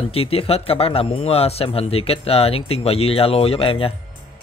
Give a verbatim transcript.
Chi tiết hết. Các bác nào muốn xem hình thì kết uh, nhắn tin vào Zalo giúp em nha.